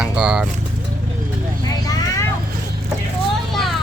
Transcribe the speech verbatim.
ก่อน